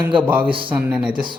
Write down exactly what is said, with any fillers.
భావిస్తాను నేనైతే.